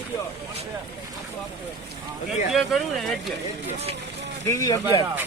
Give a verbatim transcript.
અગિયાર કર્યું ને અગિયાર દિવ્ય અગિયાર